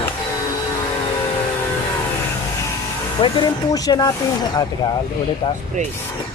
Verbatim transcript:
Pwede rin po siya natin, ah, teka, ulit ah, spray.